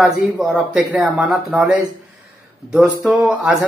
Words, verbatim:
राजीव और आप देख रहे हैं अमानत नॉलेज। दोस्तों आज